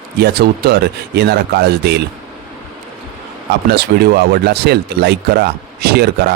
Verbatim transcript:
याचं उत्तर येणारा काळच देईल. आपणास व्हिडिओ आवडला असेल तर लाईक करा, शेअर करा